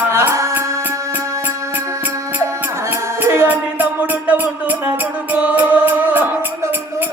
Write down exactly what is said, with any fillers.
నీ తమ్ముడు ఉండు నా కొడుకో